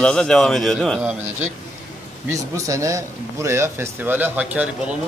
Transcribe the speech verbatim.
da devam ediyor değil mi? Devam edecek. Biz bu sene buraya festivale Hakkari balonu